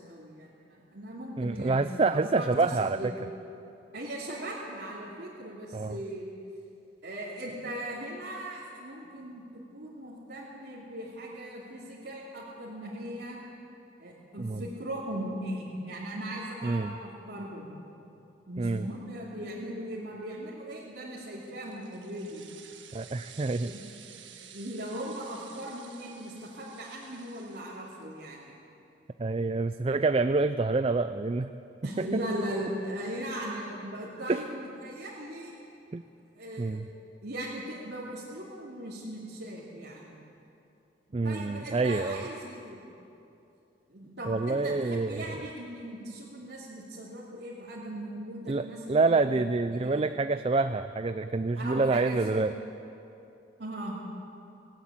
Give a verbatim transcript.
إمم، أنا حاسسها حاسسها شبهها على فكرة. هي شبهنا على فكرة بس آه. آآ أنت هنا ممكن تكون مهتم بحاجة physical أكتر ما هي آآ إمم. فكرهم إيه، يعني أنا عايزة أعرف إمم. أفكارهم، مش إمم. مهم بيعملوا إيه، ما بيعملوا إيه ده أنا شايفاهم already. أيوه. لو هم أفكارهم إيه مستخبي عني هو اللي أعرفه يعني. أيوه، بس الفكرة كانوا بيعملوا إيه في ضهرنا بقى لا، لا، لا، يعني ب طيب متهيأ لي آآ إمم. يعني تبقى وسطهم مش متشاف يعني. إمم، طيب إمم، أنت أيوه، أيوه. عايز طب أنت تحب والله يعني إن تشوف الناس بيتصرّفوا إيه في عدم وجودك لأ، لا، مثلًا لأ، دي دي دي باقول لك والّا حاجة شبهها، حاجة زي كده، مش دي اللي آه، أنا حاجة عايزها ش دلوقتي. أها.